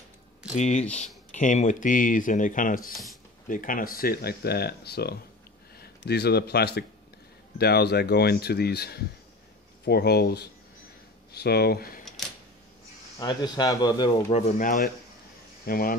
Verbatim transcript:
these came with these, and they kind of they kind of sit like that. So these are the plastic dowels that go into these four holes. So I just have a little rubber mallet, and what I'm